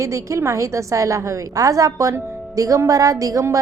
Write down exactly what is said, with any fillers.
हे देखील माहीत असायला हवे। आज आपण दिगंबरा दिगंबरा